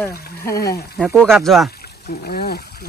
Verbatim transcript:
Cô gặt rồi à?